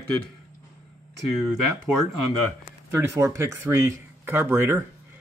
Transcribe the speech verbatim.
Connected to that port on the thirty-four pick three carburetor.